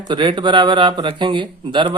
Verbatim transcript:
तो रेट बराबर आप रखेंगे, दर